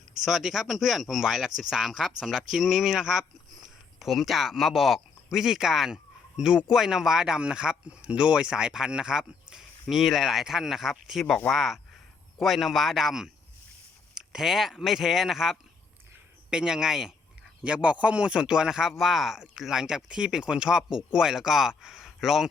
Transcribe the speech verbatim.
สวัสดีครับเพื่อนๆผมไหวแลบสิบสามครับสำหรับคลิปนี้นะครับผมจะมาบอกวิธีการดูกล้วยน้ำว้าดำนะครับโดยสายพันธุ์นะครับมีหลายๆท่านนะครับที่บอกว่ากล้วยน้ำว้าดำแท้ไม่แท้นะครับเป็นยังไงอยากบอกข้อมูลส่วนตัวนะครับว่าหลังจากที่เป็นคนชอบปลูกกล้วยแล้วก็ลอง